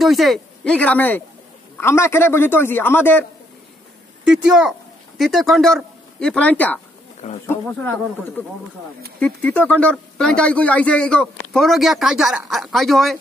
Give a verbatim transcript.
হয়েছে এই গ্রামে। আমরা এখানে বঞ্চিত হয়েছি। আমাদের তৃতীয় তৃতীয় খণ্ডর এই প্ল্যানটা তৃতীয় খণ্ডর প্ল্যানটা আইছে কাজ কাজ হয়।